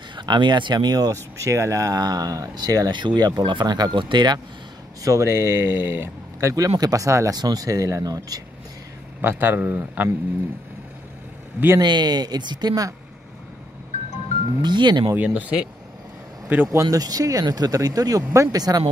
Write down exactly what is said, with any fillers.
Amigas y amigos, llega la, llega la lluvia por la franja costera sobre, calculamos que pasada las once de la noche. Va a estar, um, viene, el sistema viene moviéndose, pero cuando llegue a nuestro territorio va a empezar a mover.